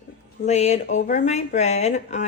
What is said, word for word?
lay it over my bread. I